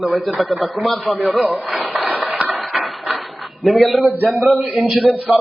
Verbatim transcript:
ವಹಿಸಿರ್ತಕ್ಕಂಥ ಕುಮಾರಸ್ವಾಮಿ ಅವರು ನಿಮಗೆಲ್ಲರಿಗೂ general insurance